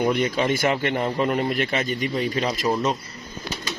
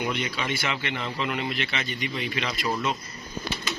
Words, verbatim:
और ये कारी साहब के नाम का उन्होंने मुझे कहा जल्दी भाई फिर आप छोड़ लो।